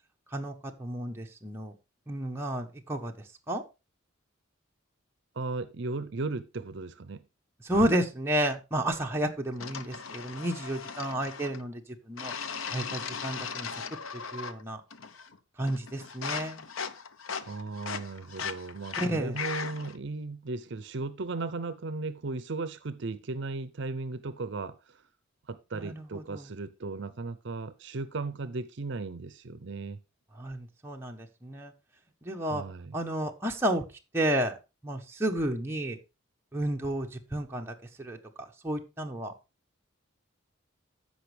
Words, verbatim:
可能かと思うんですのんが、いかがですか？ああ、よ夜ってことですかね？そうですね。ま、朝早くでもいいんですけれども、にじよじかん空いてるので、自分の空いた時間だけにサクッと行くような感じですね。ああ、なるほど。ま、それもええ。いいですけど、仕事がなかなかね、こう忙しくて行けないタイミングとかがあったなるりとかすほど。ると、なかなか習慣化できないんですよね。はい、そうなんですね。では、はい。あの、朝起きて、ま、すぐに運動をじゅっぷんかんだけするとか、そういったのは